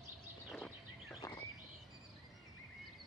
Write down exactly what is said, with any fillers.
(no speech)